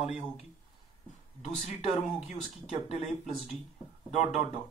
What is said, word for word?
small ए होगी, दूसरी term होगी उसकी capital A plus D dot dot dot,